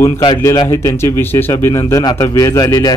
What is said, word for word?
काढलेला आहे त्यांचे विशेष अभिनंदन. आता वेळ झालेली आहे.